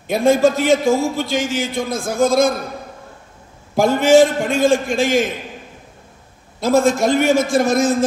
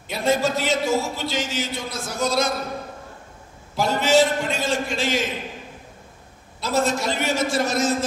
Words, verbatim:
என்னை பற்றிய தொகுப்பு செய்தியை சொன்ன சகோதரர் பல்வேறு பணிகளுக்கு இடையே நமது கல்வி அமைச்சர் வருகின்ற